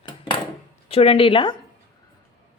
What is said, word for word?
చూడండి ఇలా